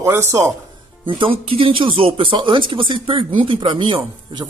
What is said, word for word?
Olha só. Então, o que, que a gente usou, pessoal? Antes que vocês perguntem pra mim, ó, eu já vou